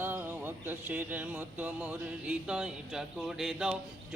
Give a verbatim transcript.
আকাশের মতো মোর হৃদয়টা করে দাও